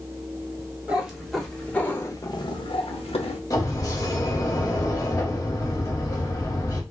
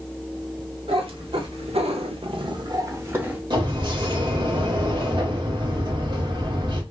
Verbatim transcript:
(no speech)